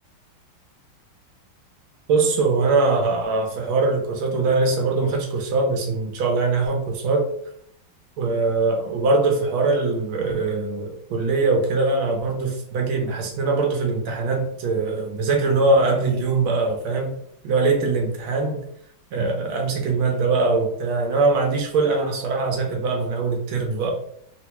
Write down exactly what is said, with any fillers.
بص، هو انا في حوار الكورسات وده انا لسه برضه ما خدتش كورسات، بس ان شاء الله يعني هاخد كورسات. و- وبرضه في حوار ال- آه، الكليه وكده، انا برضه في- باجي بحس ان انا برضه في الامتحانات آه، بذاكر اللي هو قبل اليوم بقى، فاهم؟ اللي هو ليله الامتحان آه، امسك الماده بقى وبتاع. انا ما عنديش خلق انا الصراحه اذاكر بقى من اول الترم بقى.